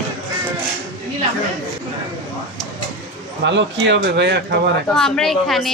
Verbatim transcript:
ভালো কি হবে ভাইয়া খাবার? তো আমরা এখানে